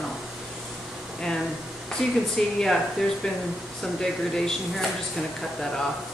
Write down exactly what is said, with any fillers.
And so you can see, yeah, there's been some degradation here. I'm just going to cut that off.